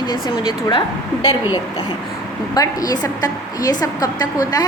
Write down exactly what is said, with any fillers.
जिनसे मुझे थोड़ा डर भी लगता है। बट ये सब तक ये सब कब तक होता है?